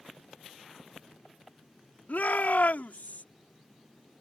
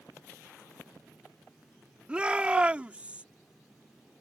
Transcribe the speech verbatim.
Loose!